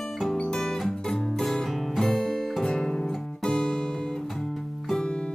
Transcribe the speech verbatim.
(no speech)